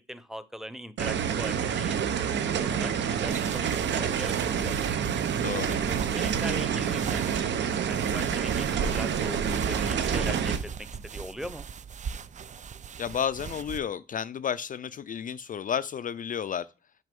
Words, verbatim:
halkalarını interaktif olarak yemeklerle ilgili şeyler keşfetmek istediği oluyor mu? Ya bazen oluyor. Kendi başlarına çok ilginç sorular sorabiliyorlar.